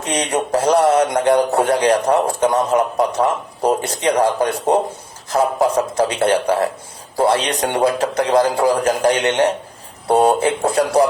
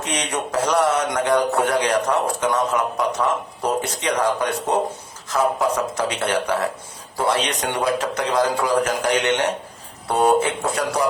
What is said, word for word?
कि जो पहला नगर खोजा गया था उसका नाम हड़प्पा था, तो इसके आधार पर इसको हड़प्पा सभ्यता भी कहा जाता है। तो आइए सिंधु घाटी सभ्यता के बारे में थोड़ा जानकारी ले लें। तो एक क्वेश्चन तो